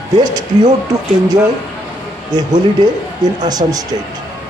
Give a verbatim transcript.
Best period to enjoy a holiday in Assam state.